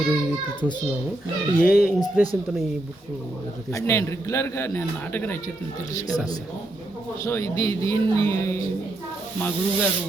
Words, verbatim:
చూస్తున్నాము. ఏ ఇన్స్పిరేషన్తో ఈ బుక్? నేను రెగ్యులర్గా నేను నాటక రచయితను తెలుసు కదా, సో ఇది దీన్ని మా గురువుగారు